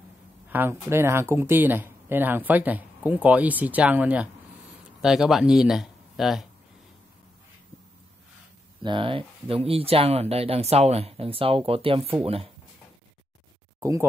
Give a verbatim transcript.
Hàng đây là hàng công ty này, đây là hàng fake này, cũng có y xì chang luôn nha. Đây các bạn nhìn này, đây. Đấy, giống y chang luôn. Đây đằng sau này, đằng sau có tem phụ này. Cũng có